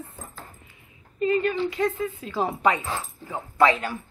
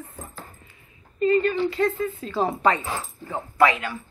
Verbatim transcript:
You gonna give him kisses? You gonna bite him? You gonna bite him?